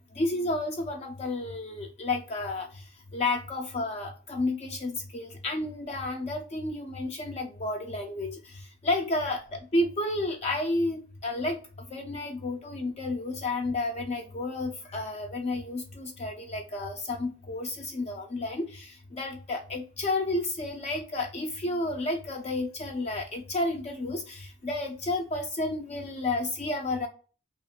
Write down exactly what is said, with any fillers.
This is also one of the l- like uh, lack of uh, communication skills. And uh, another thing you mentioned, like body language, like uh, people, I uh, like when I go to interviews, and uh, when I go uh, when I used to study like uh, some courses in the online, that uh, H R will say like uh, if you like uh, the H R uh, H R interviews, the H R person will uh, see our